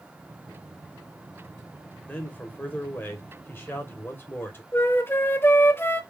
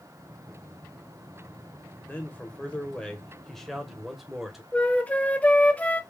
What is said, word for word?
Then from further away he shouted once more to